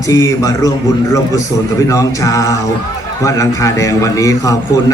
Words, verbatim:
ที่มาร่วมบุญร่วมกุศลกับพี่น้องชาววัดหลังคาแดงวันนี้ขอบคุณ